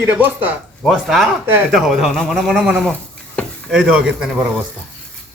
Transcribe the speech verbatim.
কিরে বস্তা বস্তা এটা হবে দাও না মনে মনে মনে এই দেখো কেতনে বড় বস্তা